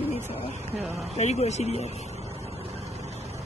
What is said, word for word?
Yeah. Now you go to C D F.